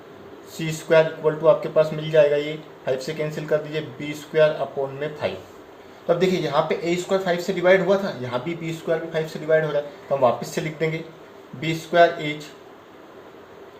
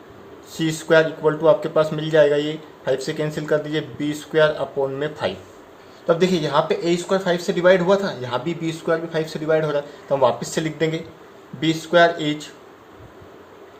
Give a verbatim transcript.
C square equal to आपके पास मिल जाएगा, ये फाइव से कैंसिल कर दीजिए, बी स्क्वायर अपॉन में फाइव। तो अब देखिए यहाँ पे ए स्क्वायर फाइव से डिवाइड हुआ था, यहाँ भी बी स्क्वायर भी फाइव से डिवाइड हो रहा है, तो हम वापस से लिख देंगे बी स्क्वायर इज